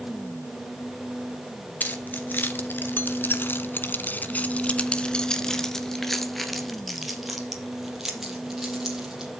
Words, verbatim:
(no speech)